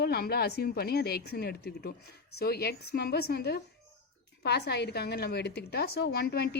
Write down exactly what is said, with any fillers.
நம்மள அசியூம் பண்ணி அதை எக்ஸ்ன்னு எடுத்துக்கிட்டோம். ஸோ எக்ஸ் மெம்பர்ஸ் வந்து பாஸ் ஆகியிருக்காங்கன்னு நம்ம எடுத்துக்கிட்டா ஸோ ஒன் டுவெண்ட்டி